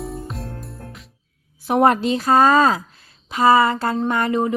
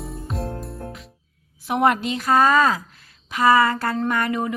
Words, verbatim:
สวัสดีค่ะพากันมาดู